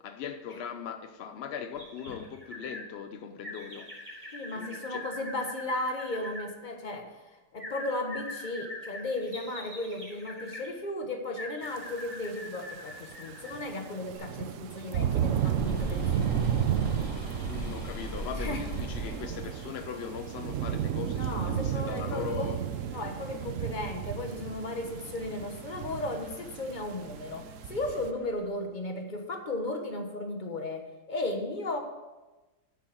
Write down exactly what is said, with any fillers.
avvia il programma e fa, magari qualcuno è un po' più lento di comprendorio. Sì, ma se sono cioè, cose basilari io non mi aspetto, cioè è proprio l'A B C, cioè devi chiamare quello che smaltisce i rifiuti e poi c'è un altro che deve si porta il caccia struzzo, non è che a quello del caccia struzzo gli metti nello smaltimento dei rifiuti. Non ho capito, vabbè, dici che queste persone proprio non sanno fare le cose, no, se sono è proprio, loro... no, è proprio incompetente, poi ci sono varie sezioni del nostro lavoro, ogni sezione ha un numero. Se io ho un numero d'ordine perché ho fatto un ordine a un fornitore e il mio